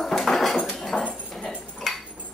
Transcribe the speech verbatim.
(no speech)